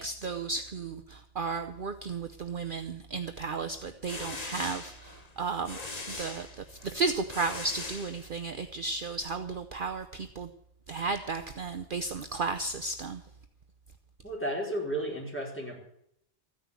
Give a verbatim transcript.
those who are working with the women in the palace, but they don't have um, the, the the physical prowess to do anything. It, it just shows how little power people had back then based on the class system. Well, that is a really interesting